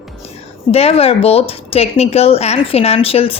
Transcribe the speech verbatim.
They were both technical and financial